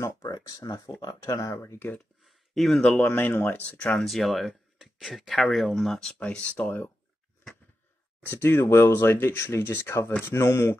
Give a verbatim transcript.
not bricks, and I thought that would turn out really good. Even the main lights are trans yellow to carry on that space style. To do the wheels, I literally just covered normal